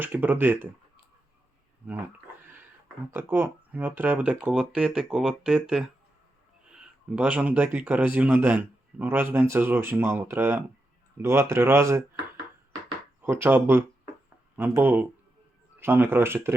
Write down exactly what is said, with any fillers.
трошки бродити. От. Отако його треба буде колотити, колотити. Бажано декілька разів на день. Ну, раз в день це зовсім мало. Треба два-три рази хоча б, або саме краще три.